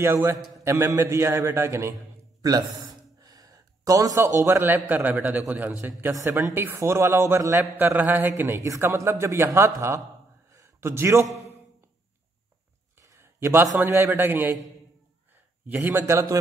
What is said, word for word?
दिया हुआ है, एम एम में दिया है बेटा कि नहीं, प्लस कौन सा ओवरलैप कर रहा है बेटा, देखो ध्यान से, क्या चौहत्तर वाला ओवरलैप कर रहा है कि नहीं। इसका मतलब जब यहां था तो जीरो, ये बात समझ में आई बेटा कि नहीं आई, यही मैं गलत